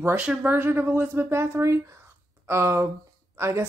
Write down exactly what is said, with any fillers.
Russian version of Elizabeth Bathory. Um, I guess